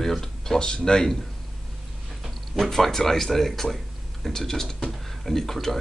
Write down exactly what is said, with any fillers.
squared plus nine won't factorise directly into just a neat quadratic